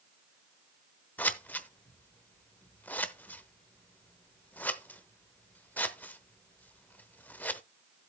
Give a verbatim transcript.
(no speech)